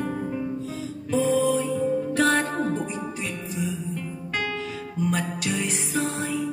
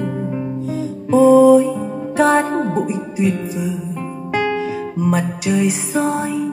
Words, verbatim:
ôi cát bụi tuyệt vời, mặt trời soi